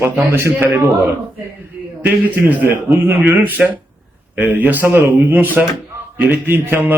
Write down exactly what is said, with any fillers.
vatandaşın talebi olarak. Devletimizde uygun görürse, e, yasalara uygunsa, gerekli imkanlar